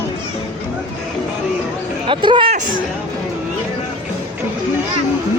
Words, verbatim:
Atras!